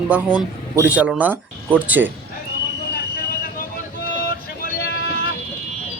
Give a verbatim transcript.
যানবাহন পরিচালনা করছে।